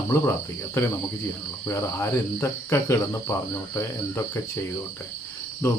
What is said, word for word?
നമ്മൾ പ്രാർത്ഥിക്കുക. അത്രയും നമുക്ക് ചെയ്യാനുള്ളൂ. വേറെ ആരെന്തൊക്കെ കിടന്ന് പറഞ്ഞോട്ടെ, എന്തൊക്കെ ചെയ്തോട്ടെ,